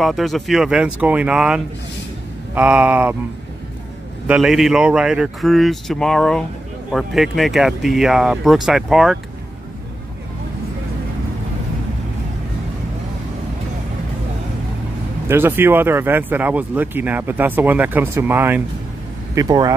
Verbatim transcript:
There's a few events going on. Um, the Lady Lowrider Cruise tomorrow, or picnic at the uh, Brookside Park. There's a few other events that I was looking at, but that's the one that comes to mind. People were asking